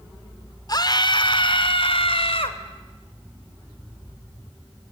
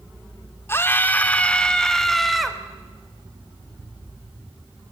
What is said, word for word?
(no speech)